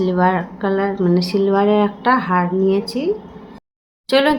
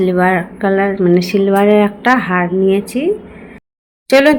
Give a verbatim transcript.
Silver colour মানে সিলভারের একটা হার নিয়েছি। চলুন